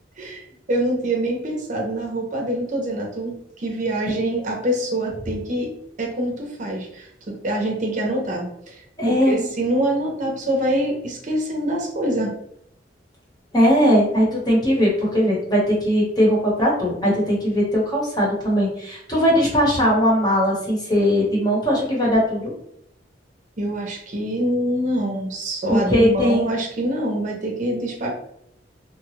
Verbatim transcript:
Eu não tinha nem pensado na roupa dele. Eu tô dizendo a tu que viagem a pessoa tem que. É como tu faz. Tu- a gente tem que anotar. Porque É, se não anotar, a pessoa vai esquecendo das coisas. é, aí tu tem que ver, porque vê, tu vai ter que ter roupa pra tu. Aí tu tem que ver teu calçado também. Tu vai despachar uma mala sem ser de mão, tu acha que vai dar tudo? Eu acho que não. Só a de Porque mão, tem. acho que não. Vai ter que despachar.